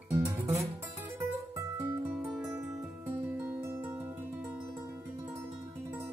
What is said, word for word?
(no speech)